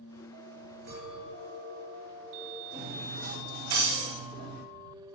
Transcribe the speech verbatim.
(no speech)